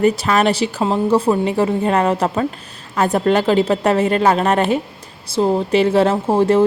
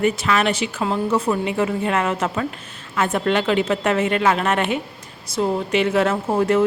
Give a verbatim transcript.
ते छान अशी खमंग फोडणी करून घेणार आहोत आपण. आज आपल्याला कढीपत्ता वगैरे लागणार आहे. सो तेल गरम होऊ देऊ